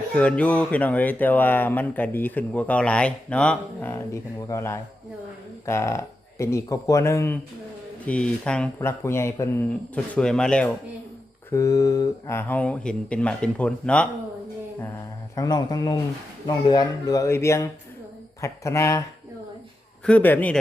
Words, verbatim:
เขินอยู่พี่น้องเอ้ยแต่ว่ามันก็ดีขึ้นกว่าเก่าหลายเนาะอ่าดีขึ้นกว่าเก่าหลายก็เป็นอีกครอบครัวนึงที่ทางผู้รักผู้ใหญ่เพิ่นชดเชยมาแล้วคืออ่าเฮาเห็นเป็นหมาเป็นผลเนาะอ่าทั้งน้องทั้งนุ่มน้องเดือนหรือว่าเอ้ยเบียงพัฒนาคือแบบนี้